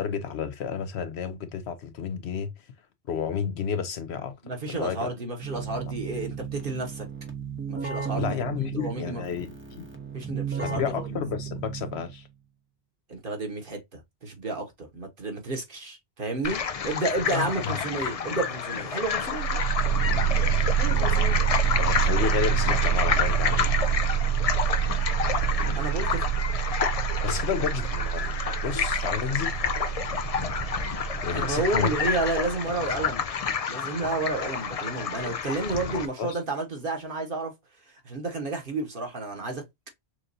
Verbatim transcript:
تارجت على الفئة مثلا اللي هي ممكن تدفع تلتمية جنيه اربعمية جنيه بس نبيع اكتر. مفيش ايه رأيك الاسعار دي، مفيش الاسعار دي، إيه انت بتقتل نفسك. مفيش الاسعار لا دي يا عم تلتمية اربعمية يعني جنيه، هي- مفيش مفيش الاسعار دي هتبيع اكتر خالص. بس المكسب اقل. انت بادئ ب مية حته، مفيش بيع اكتر، ما تر- ما تريسكش، فاهمني؟ ابدا ابدا يا عم ب خمسمية، ابدا ب خمسمية، حلو خمسمية، حلو خمسمية. طب هتخليه غالي بس تدفع على حاجة عالية. انا بقول كده. بس كده البادجت مهم. بص تعالى ننزل ونمسك هو حاجات. اللي هي لا- لازم ورقه وقلم، لازم ورقه ورقه وقلم. بكلمك انا بتكلمني برضه المشروع ده خلاص انت عملته ازاي، عشان عايز اعرف، عشان ده كان نجاح كبير بصراحه. انا انا عايزك